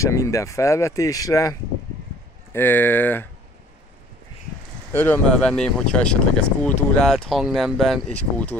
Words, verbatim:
minden felvetésre. Örömmel venném, hogyha esetleg ez kultúrált hangnemben és kultúrált